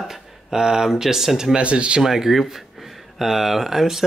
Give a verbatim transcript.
Um, just sent a message to my group. Uh, I'm so